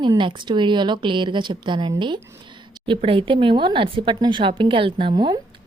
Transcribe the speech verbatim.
నేను నెక్స్ట్ వీడియోలో క్లియర్గా చెప్తానండి. ఇప్పుడైతే మేము నర్సీపట్నం షాపింగ్కి వెళ్తున్నాము.